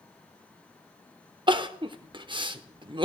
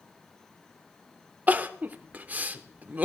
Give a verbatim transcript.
(no speech)